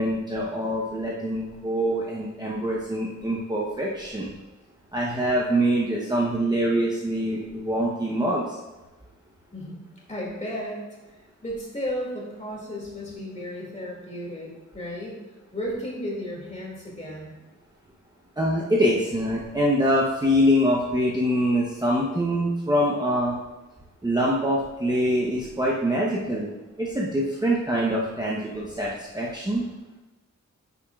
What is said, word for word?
of letting go and embracing imperfection. I have made some hilariously wonky mugs. I bet. But still, the process must be very therapeutic, right? Working with your hands again. Uh, it is, uh, and the feeling of creating something from a lump of clay is quite magical. It's a different kind of tangible satisfaction.